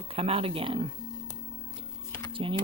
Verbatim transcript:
come out again. January